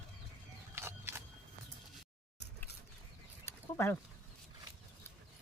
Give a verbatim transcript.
খুব ভালো।